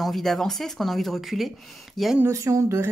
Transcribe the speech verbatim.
envie d'avancer, est-ce qu'on a envie de reculer? Il y a une notion de